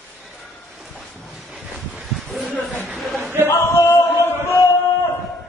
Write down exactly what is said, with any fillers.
别跑！